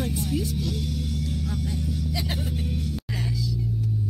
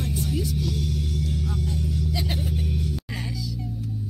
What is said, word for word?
Excuse me.